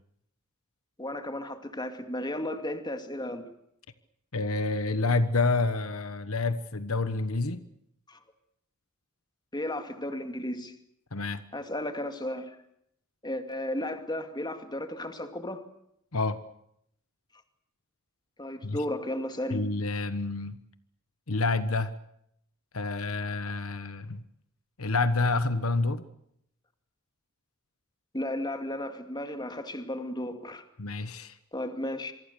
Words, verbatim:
وانا كمان حطيت لاعب في دماغي. يلا ابدأ انت اسئلة يلا. آه، اللاعب ده آه، لعب في الدوري الإنجليزي. بيلعب في الدوري الانجليزي. تمام. هسألك انا سؤال. آه، اللاعب ده بيلعب في الدوريات الخمسة الكبرى. اه. طيب ماشي. دورك يلا سألني. ال- آم، اللاعب ده آه، اللاعب ده أخذ البالون دور. لا، اللاعب اللي انا في دماغي ما اخدش البالون دور. ماشي. طيب ماشي.